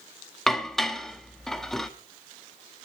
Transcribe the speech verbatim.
(no speech)